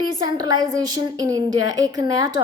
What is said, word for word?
decentralisation in India एक नया